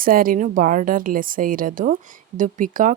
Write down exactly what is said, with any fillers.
ಸ್ಯಾರಿನೂ border less ಇರೋದು. ಇದು peacock